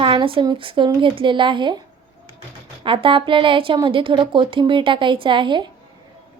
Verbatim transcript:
छान असं मिक्स करून घेतलेलं आहे। आता आपल्याला याच्यामध्ये थोडं कोथिंबीर टाकायचं आहे।